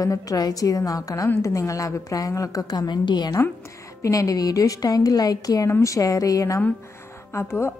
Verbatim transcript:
ഒന്ന് ട്രൈ ചെയ്ത് നോക്കണം. എന്നിട്ട് നിങ്ങളുടെ അഭിപ്രായങ്ങളൊക്കെ കമൻറ്റ് ചെയ്യണം. പിന്നെ എൻ്റെ വീഡിയോ ഇഷ്ടമെങ്കിൽ ലൈക്ക് ചെയ്യണം, ഷെയർ ചെയ്യണം. അപ്പോൾ